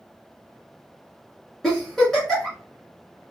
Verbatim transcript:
(no speech)